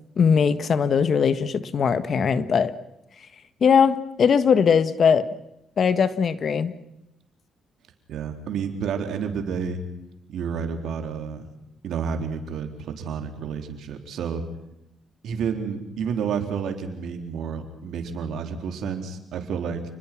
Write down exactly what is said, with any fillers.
make some of those relationships more apparent. But, you know, it is what it is. But, but I definitely agree. Yeah, I mean, but at the end of the day, you're right about uh, you know, having a good platonic relationship. So even even though I feel like it made more makes more logical sense, I feel like